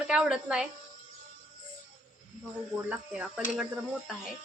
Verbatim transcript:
काय आवडत नाही. गोड लागते का, कलिंगड जरा मोठा आहे.